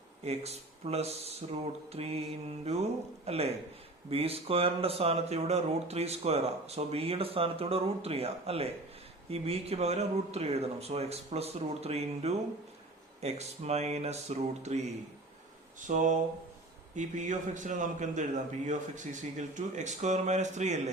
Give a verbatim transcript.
X plus root three into അല്ലേ B സ്ക്വയറിന്റെ സ്ഥാനത്ത് ഇവിടെ റൂട്ട് ത്രീ സ്ക്വയറാ. സോ ബിയുടെ സ്ഥാനത്ത് ഇവിടെ റൂട്ട് ത്രീ ആ അല്ലേ. ഈ ബിക്ക് പകരം റൂട്ട് ത്രീ എഴുതണം. So X plus root three into X minus root three. So ഈ പി ഓഫ് എക്സിനെ നമുക്ക് എന്ത് എഴുതാം? P of X is equal to X square minus three അല്ലേ.